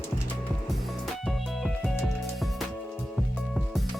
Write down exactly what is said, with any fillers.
(no speech)